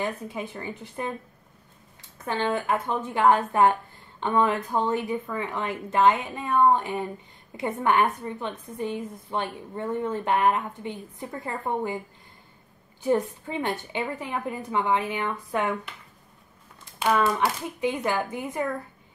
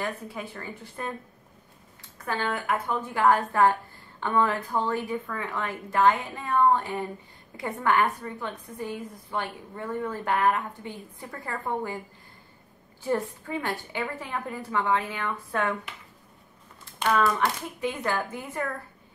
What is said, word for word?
in case you're interested. Because I know I told you guys that I'm on a totally different like diet now, and because of my acid reflux disease, it's like really, really bad. I have to be super careful with just pretty much everything I put into my body now. So um, I picked these up. These are